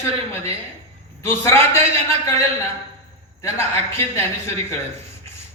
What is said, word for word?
मध्ये दुसरा अध्याय ज्यांना कळेल ना त्यांना अख्खी ज्ञानेश्वरी कळेल.